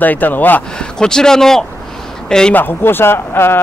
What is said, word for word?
だいたのはこちらの、えー、今歩行者